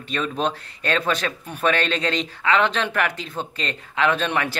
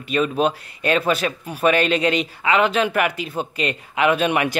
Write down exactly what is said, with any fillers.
ফুটিয়ে উঠব। এর পরে আইলে গেরি আরো জন প্রার্থীর পক্ষে আরো জন মানুষ